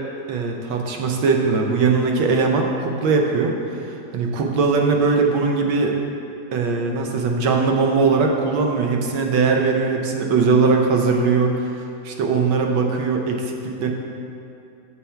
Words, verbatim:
e, tartışması da yapıyorlar. Bu yanındaki eleman kukla yapıyor. Hani kuklalarını böyle bunun gibi e, nasıl desem canlı bomba olarak kullanmıyor. Hepsine değer veriyor, hepsini özel olarak hazırlıyor. İşte onlara bakıyor, eksiklikleri